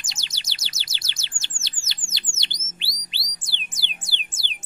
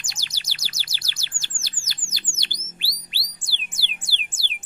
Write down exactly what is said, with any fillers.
(no speech)